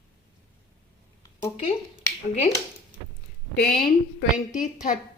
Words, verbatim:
Okay, again ten, twenty, thirty.